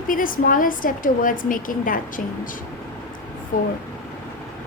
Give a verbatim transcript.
be the smallest step towards making that change. four.